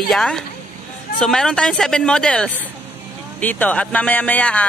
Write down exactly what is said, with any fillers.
Yeah. So mayroon tayong seven models dito at mamaya-maya